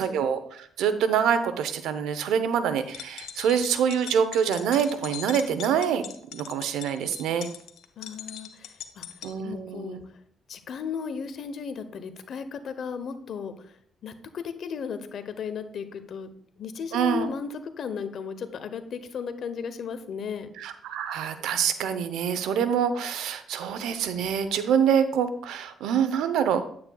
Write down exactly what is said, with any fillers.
作業をずっと長いことしてたので、それにまだね、それ、そういう状況じゃないところに慣れてないのかもしれないですね。ああ、うあ、でもこう、ん。時間の優先順位だったり、使い方がもっと納得できるような使い方になっていくと、日常のうん。満足感なんかもちょっと上がっていきそうな感じがしますね。ああ、確かにね、それも、そうですね。自分でこう、うん、なんだろう。